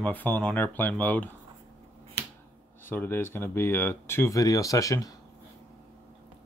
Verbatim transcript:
My phone on airplane mode. So today's going to be a two video session.